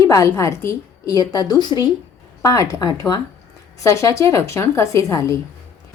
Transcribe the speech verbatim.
बालभारती इयत्ता दुसरी पाठ आठवा. सशाचे रक्षण कसे झाले.